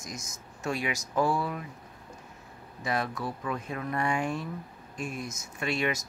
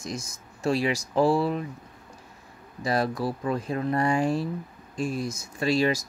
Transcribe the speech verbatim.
is two years old. The GoPro Hero nine is three years